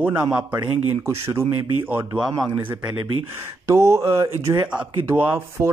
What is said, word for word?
वो नाम आप पढ़ेंगे इनको शुरू में भी और दुआ मांगने से पहले भी, तो जो है आपकी दुआ फौरन